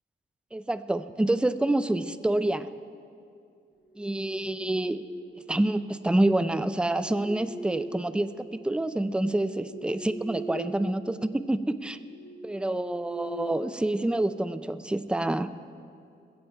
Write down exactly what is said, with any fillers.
Exacto. Entonces es como su historia y está, mu- está muy buena. O sea, son este, como diez capítulos, entonces este, sí, como de cuarenta minutos. Pero sí, sí me gustó mucho. Sí está.